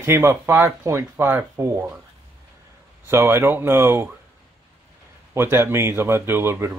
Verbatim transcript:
came up five point five four. So I don't know what that means. I'm going to do a little bit of